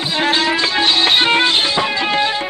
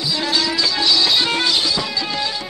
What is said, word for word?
(no speech)